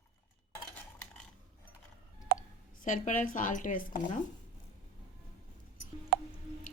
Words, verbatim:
సరిపడా సాల్ట్ వేసుకుందాం.